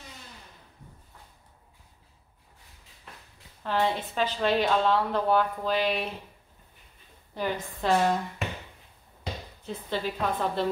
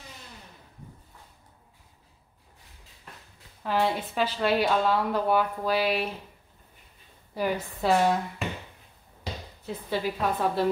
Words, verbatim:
Uh, especially along the walkway, there's uh, just because of the